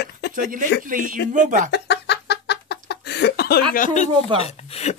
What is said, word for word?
So you're literally eating rubber. Oh, Actual God. rubber.